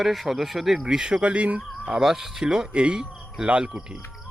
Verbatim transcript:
পরিবারের সদস্যদের গ্রীষ্মকালীন আবাস ছিল এই লালকুঠি।